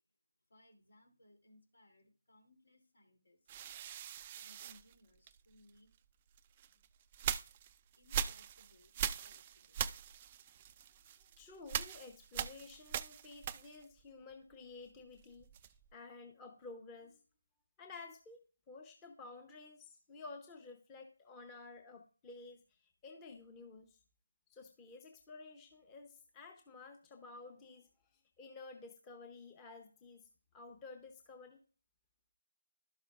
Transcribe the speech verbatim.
For example, inspired countless scientists and engineers to make impossible possible. True, exploration feeds this human creativity and a progress. And as we push the boundaries, we also reflect on our uh, place in the universe. So, space exploration is as much about these inner discovery as these outer discovery.